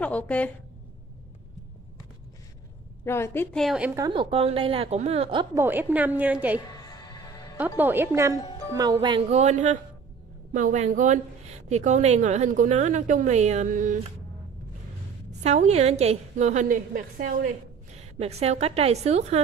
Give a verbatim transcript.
Rất ok. Rồi tiếp theo em có một con đây là cũng Oppo F năm nha anh chị. Oppo F năm màu vàng gold ha. Màu vàng gold. Thì con này ngoại hình của nó nói chung này um, xấu nha anh chị. Ngoại hình này, mặt sau này, mặt sau cách trầy xước ha.